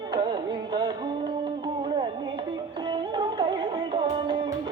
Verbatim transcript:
கனிந்தரும் Gunanidhi